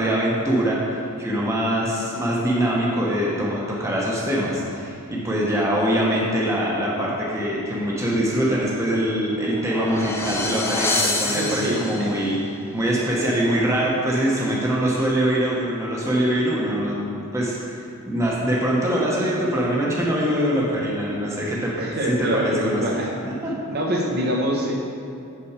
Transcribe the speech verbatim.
de aventura, que uno más, más dinámico de to tocar esos temas. Y pues ya obviamente la, la parte que, que muchos disfrutan es pues el, el tema musical de la película, que es como muy, muy especial y muy raro, pues el instrumento no lo suele oír, no lo suele oír uno, pues de pronto lo vas oyendo, pero no noche no oído la ocarina, no sé qué te, si te parece. No, pues digamos,